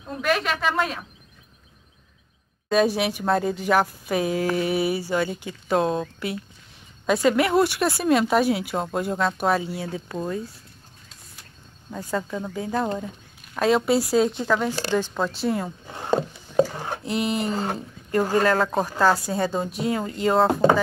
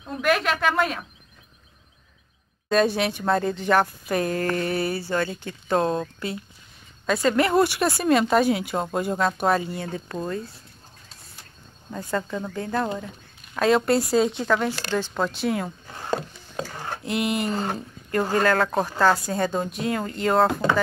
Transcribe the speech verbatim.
Um beijo e até amanhã. A gente, o marido já fez. Olha que top. Vai ser bem rústico assim mesmo, tá, gente? Ó, vou jogar a toalhinha depois. Mas tá ficando bem da hora. Aí eu pensei aqui, tá vendo esses dois potinhos? Em eu vi ela cortar assim redondinho e eu afundar